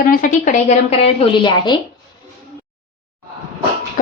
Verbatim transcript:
करण्यासाठी कढई गरम करायला ठेवलेली आहे.